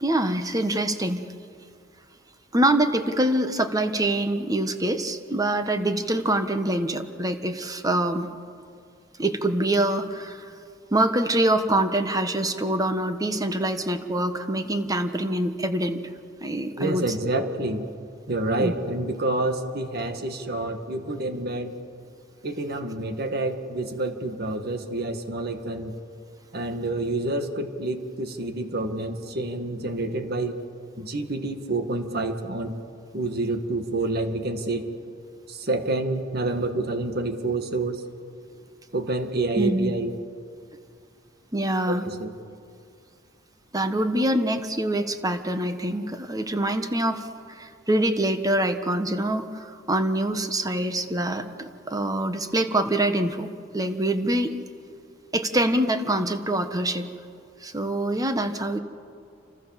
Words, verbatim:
Yeah, it's interesting. Not the typical supply chain use case, but a digital content ledger. Like if um, it could be a Merkle tree of content hashes stored on a decentralized network, making tampering in evident. I, I Yes, would say. exactly. You're right. And because the hash is short, you could embed it in a meta tag visible to browsers via a small icon, and uh, users could click to see the provenance chain generated by G P T four point five on two thousand twenty-four, like we can say second November twenty twenty-four source, OpenAI A P I. What Yeah, you say? that would be a next U X pattern, I think. Uh, It reminds me of read it later icons, you know, on news sites that uh, display copyright info. Like we'd be extending that concept to authorship. So, yeah, that's how